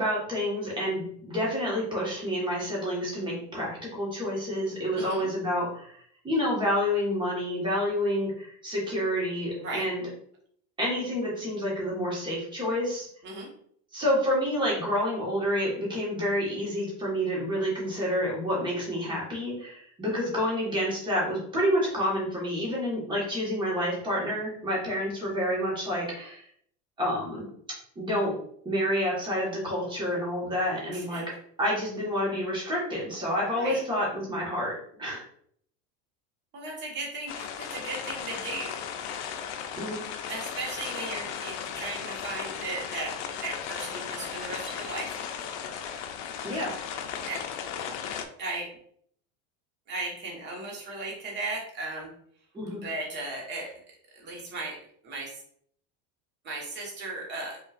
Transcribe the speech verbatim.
about things and definitely pushed me and my siblings to make practical choices. It was Mhm. always about, you know, valuing money, valuing security, Right. and anything that seems like the more safe choice. Mhm. So for me, like growing older, it became very easy for me to really consider what makes me happy because going against that was pretty much common for me. Even in like choosing my life partner, my parents were very much like, um, don't marry outside of the culture and all of that. And like, I just didn't want to be restricted. So I've always Right. thought with my heart. Well, that's a good thing that's a good thing to do, Mhm. especially when you're you're trying to find the that that person to spend the rest of your life with. Yeah. And I I can almost relate to that, um, Mhm. but, uh, at at least my my s my sister, uh